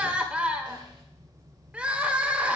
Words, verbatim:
(no speech)